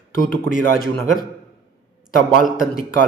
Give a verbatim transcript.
தூத்துக்குடி ராஜீவ் நகர், தபால் தந்திக்கால்